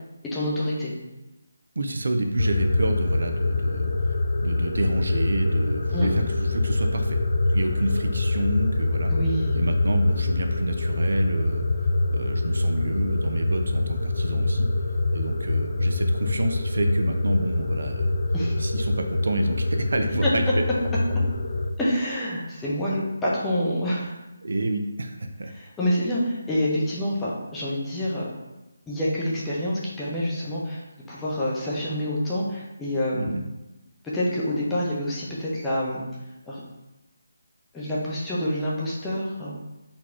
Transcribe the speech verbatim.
et ton autorité. Oui, c'est ça, au début, j'avais peur de, voilà, de de de de déranger, de je voulais Mmh. faire que je veux que ce soit parfait, qu'il y ait aucune friction, que voilà et Oui. maintenant, bon, je suis bien plus naturel, heu heu, je me sens mieux dans mes bottes en tant qu'artisan aussi et donc heu, j'ai cette confiance qui fait que maintenant, bon, voilà, heu, s'ils sont pas contents, ils ont qu'à aller voir ailleurs. C'est moi le patron. Eh oui. Non, mais c'est bien et effectivement, enfin, j'ai envie de dire, heu, il y a que l'expérience qui permet justement de pouvoir, heu, s'affirmer autant et Mmh hem, mh. peut-être qu'au départ, il y avait aussi peut-être la, mmh, r la posture de l'imposteur?